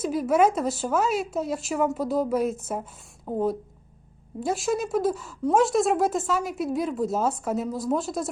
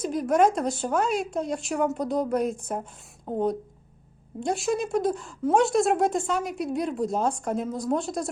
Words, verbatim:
Собі берете, вишиваєте, якщо вам подобається. От. Якщо не подобається, можете зробити самі підбір, будь ласка, не зможете зробити.